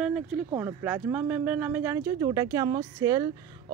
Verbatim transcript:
actually कौन plasma membrane आम जानी जोटा कि आम सेल